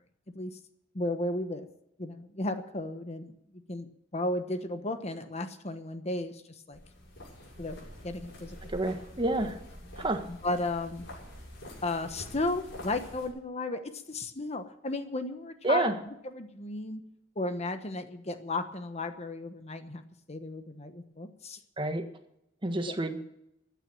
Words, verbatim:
at least where where we live. You know, you have a code and you can borrow a digital book and it lasts twenty-one days, just like, you know, getting a physical Like a book. re yeah. Huh. But um, uh, still like going to the library. It's the smell. I mean, when you were a child, did Yeah. you ever dream or imagine that you'd get locked in a library overnight and have to stay there overnight with books? Right. And just Yeah. read.